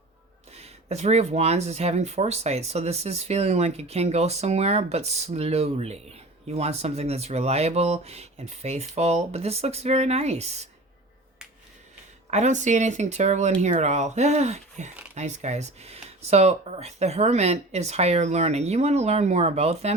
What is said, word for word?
The Three of Wands is having foresight. So this is feeling like it can go somewhere, but slowly. You want something that's reliable and faithful, but this looks very nice. I don't see anything terrible in here at all. Yeah, nice, guys. So the Hermit is higher learning. You want to learn more about them.